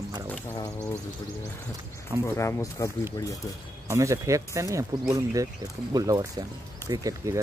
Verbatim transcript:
हमारा होता वो भी बढ़िया, हम रामोस का भी बढ़िया। हमेशा फेंकते नहीं है फुटबॉल में, देखते फुटबॉल लवर से हम क्रिकेट की